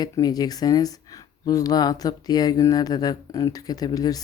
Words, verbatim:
etmeyecekseniz buzluğa atıp diğer günlerde de tüketebilirsiniz.